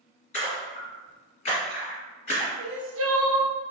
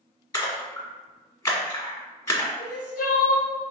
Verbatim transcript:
Crystal